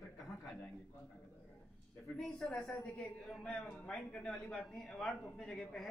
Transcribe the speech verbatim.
कहाँ कहाँ जाएंगे, कौन कहाँ जाएगा? नहीं सर, ऐसा है, देखिए मैं माइंड करने वाली बात नहीं, अवार्ड तो अपनी जगह पे है।